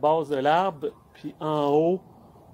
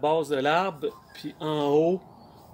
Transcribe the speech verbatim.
base de l'arbre, puis en haut,